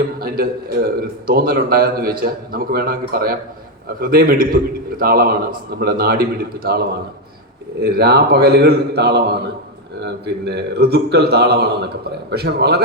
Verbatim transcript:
അതിൻ്റെ ഒരു തോന്നലുണ്ടായെന്ന് ചോദിച്ചാൽ നമുക്ക് വേണമെങ്കിൽ പറയാം, ഹൃദയമിടിപ്പ് ഒരു താളമാണ്, നമ്മുടെ നാഡിമിടിപ്പ് താളമാണ്, രാപകലുകൾ താളമാണ്, പിന്നെ ഋതുക്കൾ താളമാണെന്നൊക്കെ പറയാം. പക്ഷെ വളരെ